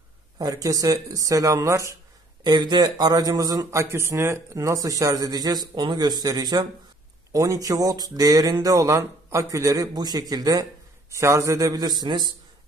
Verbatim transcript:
Herkese selamlar. Evde aracımızın aküsünü nasıl şarj edeceğiz onu göstereceğim. on iki volt değerinde olan aküleri bu şekilde şarj edebilirsiniz.